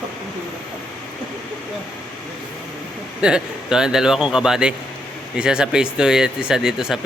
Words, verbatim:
Ito ang dalawa kong kabady. Isa sa phase two at isa dito sa